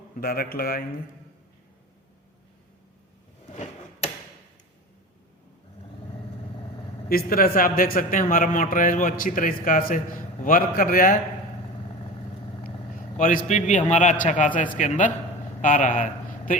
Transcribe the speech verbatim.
Direct लगाएंगे। इस तरह से आप देख सकते हैं हमारा मोटर है वो अच्छी तरह से वर्क कर रहा है और स्पीड भी हमारा अच्छा खासा इसके अंदर आ रहा है। तो